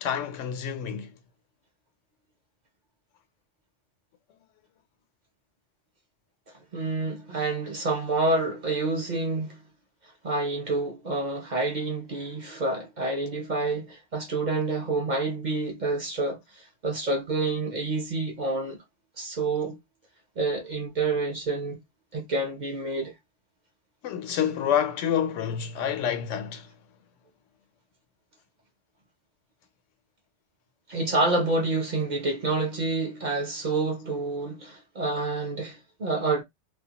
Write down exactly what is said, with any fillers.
time consuming. Mm, and some are using uh, into uh, identify, identify a student who might be uh, str- uh, struggling easy on so uh, intervention can be made. It's a proactive approach. I like that. It's all about using the technology as so tool and uh, uh,